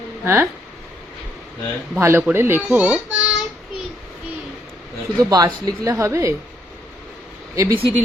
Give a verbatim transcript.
হ্যাঁ ভালো করে লেখো। শুধু বাস লিখলে হবে? এবিসিডি